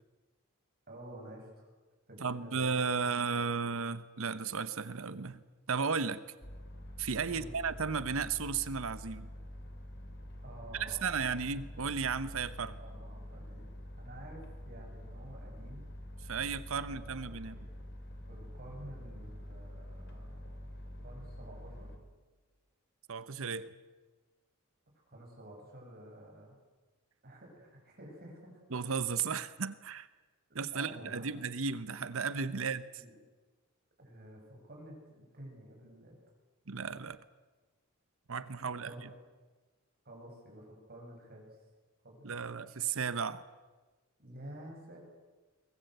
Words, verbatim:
اه عرفت. طب آه، لا ده سؤال سهل أوي ده. طب أقول لك، في أي قول. سنة تم بناء سور الصين العظيم؟ بلاش اه. سنة، يعني إيه؟ قول لي يا عم، في أي قرن؟ اه طيب، انا عارف يعني ان هو قديم. في أي قرن تم آه، بناؤه؟ في القرن ال آه، القرن السبعتاشر. سبعتاشر إيه؟ في القرن السبعتاشر. آه، أنت بتهزر صح؟ يا اسطى لا، ده قديم ايوه. قديم، ده ده قبل الميلاد. آه، في القرن الت- التاني قبل الميلاد. لا لا، معاك محاولة أخيرة. اه خلاص، يبقى في القرن الخامس. خلاص. لا لا، في السابع. يا ساتر.